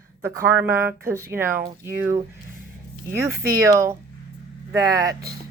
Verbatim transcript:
the karma, because, you know, you, you feel that